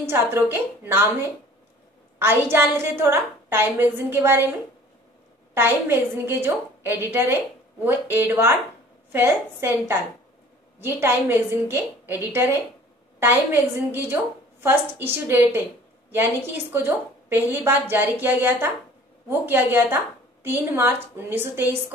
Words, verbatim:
छात्रों के नाम हैं। आइए जान लेते हैं थोड़ा टाइम मैगजीन के बारे में। टाइम मैगजीन के जो एडिटर है वो है एडवर्ड फेल्सेंटन। ये टाइम मैगजीन के एडिटर है। टाइम मैगजीन की जो फर्स्ट इश्यू डेट है यानी कि इसको जो पहली बार जारी किया गया था वो किया गया था तीन मार्च उन्नीस सौ तेईस को।